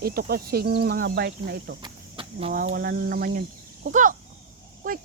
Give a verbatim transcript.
Ito kasing mga bike na ito, mawawalan na naman yun. Kuko!